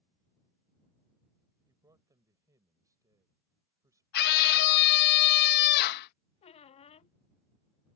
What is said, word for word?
He brought them to him instead.